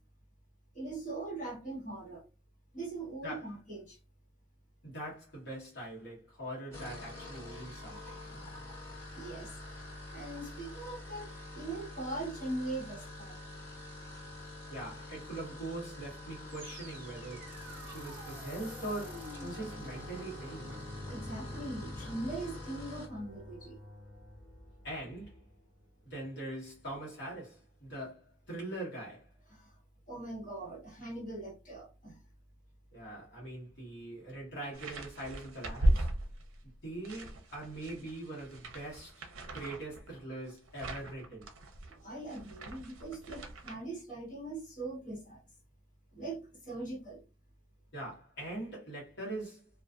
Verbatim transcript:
It is soul wrapped in horror. It is an old That package. that's the best style, like horror that actually means something. Yes. And speaking of that, even Paul Chenway does that. Yeah, it full of ghosts left me questioning whether she was possessed or she was just mentally ill. Exactly. Chenway is king of ambiguity. And then there's Thomas Harris, the thriller guy. Oh my god, Hannibal Lecter. Yeah, I mean the Red Dragon and the Silence of the Lambs. They are maybe one of the best, greatest thrillers ever written. I agree because like Harry's writing is so precise, like surgical. Yeah, and Lecter is